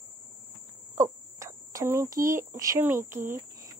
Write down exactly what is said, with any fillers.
Oh, Tamiki and Chimiki